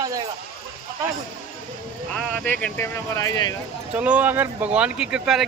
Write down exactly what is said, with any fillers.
आ जाएगा, पता है कुछ? हाँ आधे घंटे में नंबर आ जाएगा। चलो अगर भगवान की कृपा